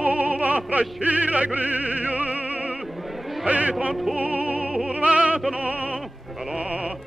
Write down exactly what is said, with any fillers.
On va franchir la grille. C'est ton tour maintenant. Allons.